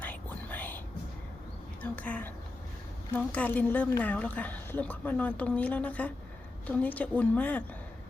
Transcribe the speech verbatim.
ไหนอุ่นไหมน้องค่ะน้องกาลินเริ่มหนาวแล้วค่ะเริ่มเข้ามานอนตรงนี้แล้วนะคะตรงนี้จะอุ่นมาก